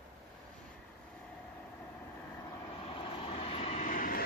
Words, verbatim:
(no speech)